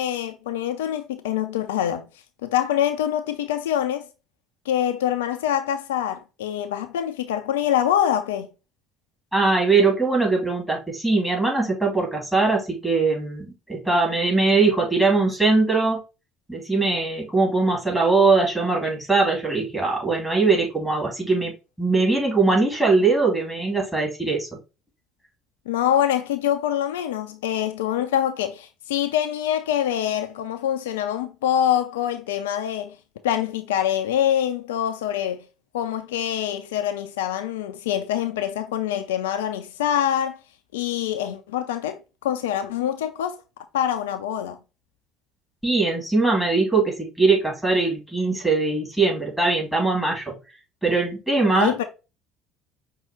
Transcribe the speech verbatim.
eh, poniendo en tus, en tu, tú estás poniendo en tus notificaciones que tu hermana se va a casar. Eh, ¿vas a planificar con ella la boda o qué? Ay, Vero, qué bueno que preguntaste. Sí, mi hermana se está por casar, así que mm, estaba, me, me dijo, tirame un centro, decime cómo podemos hacer la boda, ayúdame a organizarla. Yo le dije, ah, bueno, ahí veré cómo hago. Así que me, me viene como anillo al dedo que me vengas a decir eso. No, bueno, es que yo por lo menos eh, estuve en un trabajo que sí tenía que ver cómo funcionaba un poco el tema de planificar eventos, sobre cómo es que se organizaban ciertas empresas con el tema de organizar, y es importante considerar muchas cosas para una boda. Y encima me dijo que se quiere casar el quince de diciembre. Está bien, estamos en mayo. Pero el Ay, tema, pero